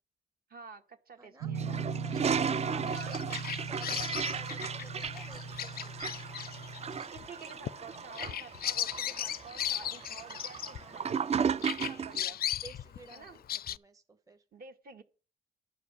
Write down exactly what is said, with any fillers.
हाँ, कच्चा है टेस्ट ना? नहीं आएगा। हाँ, तो इसमें चावल की जगह पे मुझे लगता है रोटी के साथ खाओ। किसी के भी साथ खाओ, चावल के साथ खाओ, रोटी के साथ खाओ, सादी खाओ, जैसे खाना है, सब बढ़िया। देसी घी है डाल ना? के खाती हूँ मैं इसको फिर। देसी घी